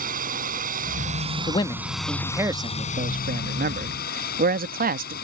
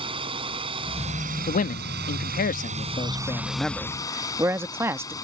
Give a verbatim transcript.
The women, in comparison with those family members, were as a class